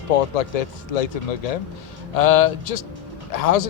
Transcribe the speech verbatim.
part like that late in the game. Uh, just how's it